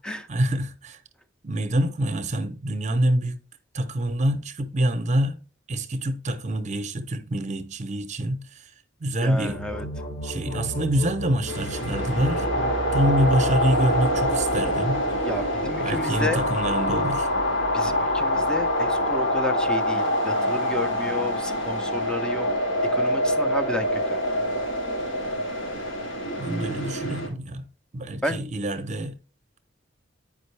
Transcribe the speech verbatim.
Meydan okuma, yani sen dünyanın en büyük takımından çıkıp bir anda eski Türk takımı diye, işte Türk milliyetçiliği için güzel Yani bir evet. şey. Aslında güzel de maçlar çıkardılar. Tam bir başarıyı görmek çok isterdim. Ya bizim Belki yeni ülkemizde takımlarında olur. bizim ülkemizde e-spor o kadar şey değil. Yatırım görmüyor, sponsorları yok. Ekonomi açısından harbiden kötü. Ben de öyle düşünüyorum ya. Belki Ben ileride